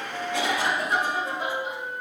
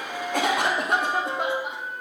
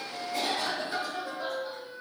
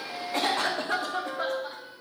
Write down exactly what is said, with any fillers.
(no speech)